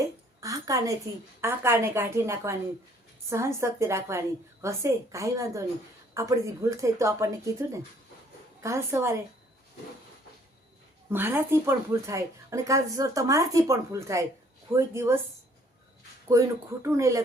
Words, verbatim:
આ કાનેથી આ કાને કાઢી નાખવાની સહન શક્તિ રાખવાની. હશે કાંઈ વાંધો નહીં, આપણેથી ભૂલ થઈ તો આપણને કીધું ને. કાલ સવારે મારાથી પણ ભૂલ થાય અને કાલ સવારે તમારાથી પણ ભૂલ થાય. કોઈ દિવસ કોઈનું ખોટું નહીં